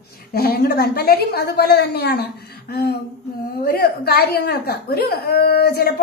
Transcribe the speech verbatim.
ഞങ്ങളുടെ പലരും അതുപോലെ തന്നെയാണ്. ഒരു കാര്യങ്ങൾക്ക് ഒരു ചിലപ്പോൾ